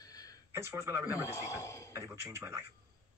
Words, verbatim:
Henceforth will I remember this evening, and it will change my life.